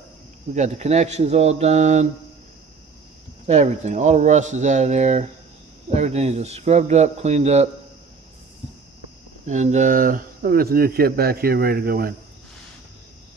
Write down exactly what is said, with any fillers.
We got the connections all done. Everything. All the rust is out of there. Everything is just scrubbed up, cleaned up. And uh, I've got the new kit back here ready to go in.